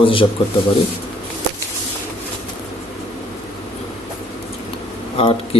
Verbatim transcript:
হিসাব করতে পারি। আট কি